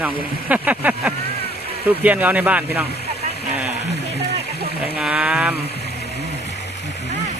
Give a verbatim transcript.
ทูบเทียนเขาในบ้านพี่น้องสวยงาม